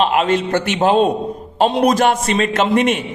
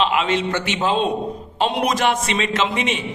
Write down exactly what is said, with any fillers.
આવેલ પ્રતિભાવો અંબુજા સિમેન્ટ કંપનીને